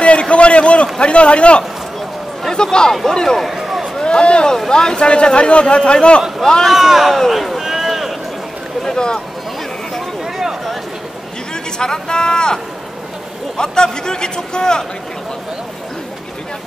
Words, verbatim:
리커버리에 머리 다리 넣어 다리 넣어 계속 가 머리로 반대로 나이스 괜찮아 괜찮아 다리 넣어 다리 넣어 나이스 끝내자 비둘기 잘한다 오 맞다 비둘기 초크